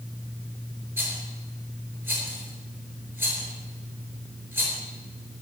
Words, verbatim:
(no speech)